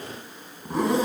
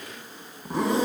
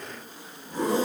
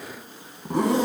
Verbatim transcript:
(no speech)